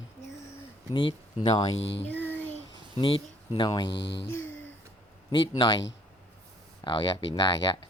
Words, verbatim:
นิดหน่อยนิดหน่อยนิดหน่อยเอาแกปิดหน้าแก